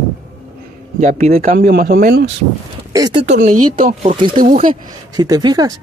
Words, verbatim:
Ya pide cambio más o menos. Este tornillito, porque este buje, si te fijas,